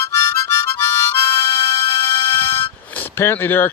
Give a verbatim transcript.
Apparently there are